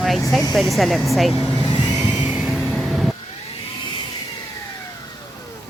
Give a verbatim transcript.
right side, Pwede sa left side.